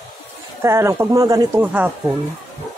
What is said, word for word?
Kaya lang, pag mga ganitong hapon,